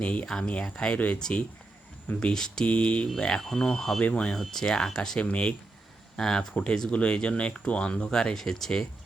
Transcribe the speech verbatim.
নেই, আমি একাই রয়েছি। বৃষ্টি এখনও হবে মনে হচ্ছে, আকাশে মেঘ, ফুটেজগুলো এই জন্য একটু অন্ধকার এসেছে।